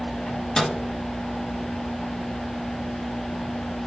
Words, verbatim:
(no speech)